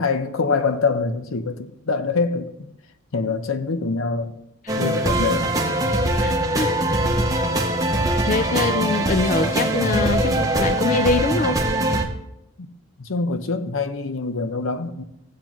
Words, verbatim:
hay không ai quan tâm, là chỉ có đợi nó hết rồi nhảy vào tranh mic cùng nhau. Thế, thế bình thường chắc chắc bạn cũng hay đi đúng không? Trong hồi trước hay đi nhưng giờ lâu lắm